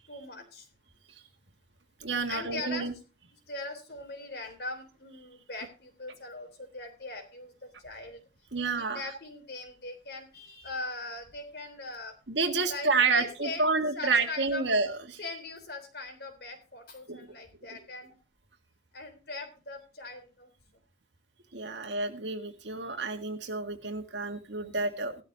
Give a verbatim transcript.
too much. Yeah, not And there are only. there are so many random mm, bad peoples are also there. They abuse the child, Yeah, kidnapping them. They can uh, they can uh, they just like they tra- keep send on such kind tracking. of Uh, send you such kind of bad photos and like that, and and trap the child also. yeah, I agree with you. I think so. We can conclude that. Uh,